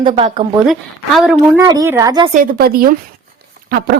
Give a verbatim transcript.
வந்து பார்க்கும்போது அவர் முன்னாடி ராஜா சேதுபதியும் அப்புறம்